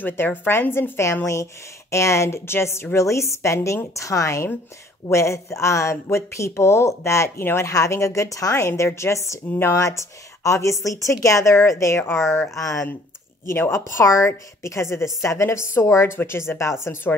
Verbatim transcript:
with their friends and family, and just really spending time with um, with people that, you know, and having a good time. They're just not obviously together. They are, um, you know, apart because of the Seven of Swords, which is about some sort of